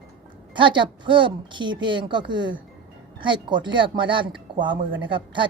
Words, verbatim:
ถ้าจะเพิ่มคีย์เพลงก็คือให้กดเลือกมาด้านขวามือนะครับถ้า